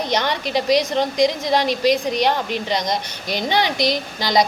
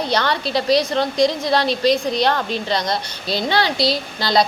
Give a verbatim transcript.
யார்கிட்ட பேசுகிறோன்னு தெரிஞ்சுதான் நீ பேசுறியா அப்படின்றாங்க. என்ன ஆண்டி நான்